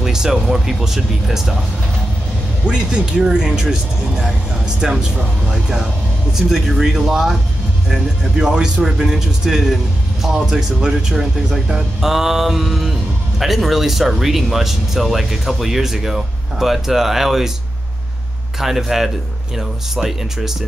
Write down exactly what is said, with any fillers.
So more people should be pissed off. What do you think your interest in that uh, stems from? Like, uh, it seems like you read a lot, and have you always sort of been interested in politics and literature and things like that? Um, I didn't really start reading much until like a couple of years ago, huh. but uh, I always kind of had, you know, slight interest in